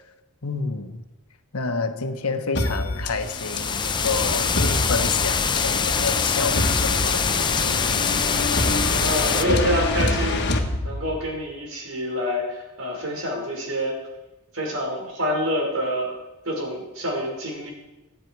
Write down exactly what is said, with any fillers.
嗯，那今天非常开心能够听你分享你的校园生活。呃，我也非常开心能够跟你一起来呃分享这些非常欢乐的各种校园经历。